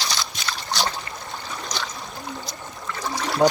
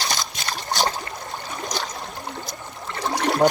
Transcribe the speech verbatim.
(no speech)